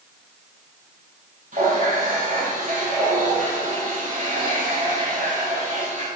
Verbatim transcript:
(no speech)